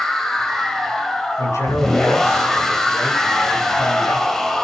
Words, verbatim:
In general, yes, it's great. It's very funny.